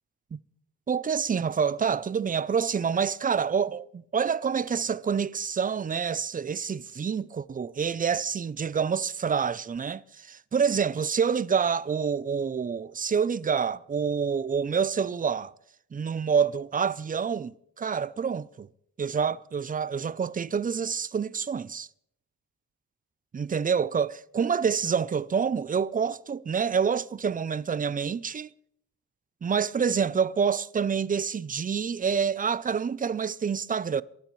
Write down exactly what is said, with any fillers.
Porque assim, Rafael, tá, tudo bem, aproxima, mas cara, ó- olha como é que essa conexão, né, essa- esse vínculo, ele é assim, digamos, frágil, né? Por exemplo, se eu ligar o, o- se eu ligar o, o meu celular no modo avião, cara, pronto, eu já, eu já, eu já cortei todas essas conexões. Entendeu? Co- Com uma decisão que eu tomo, eu corto, né? É lógico que é momentaneamente. Mas, por exemplo, eu posso também decidir, é, ah, cara, eu não quero mais ter Instagram.